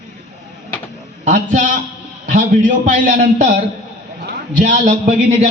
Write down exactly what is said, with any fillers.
आजचा हा व्हिडिओ पाहिल्यानंतर ज्या लगबगीने